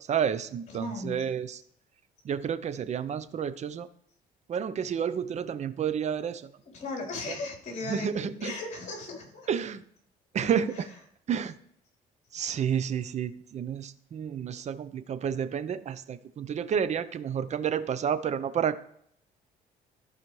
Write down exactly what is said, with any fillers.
¿sabes? Claro. Entonces, yo creo que sería más provechoso. Bueno, aunque si veo al futuro también podría haber eso, ¿no? Claro, te iba a decir. Sí, sí, sí, tienes, mm, está complicado. Pues depende hasta qué punto. Yo creería que mejor cambiar el pasado, pero no para